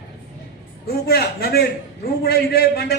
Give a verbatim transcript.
నువ్వు కూడా నవీన్ నువ్వు కూడా ఇదే మండలం